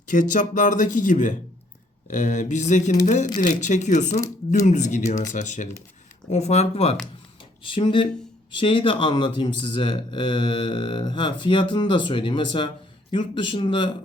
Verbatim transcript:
ketçaplardaki gibi e, bizdekinde direkt çekiyorsun, dümdüz gidiyor mesela şerit. O fark var. Şimdi şeyi de anlatayım size. E, ha fiyatını da söyleyeyim. Mesela yurt dışında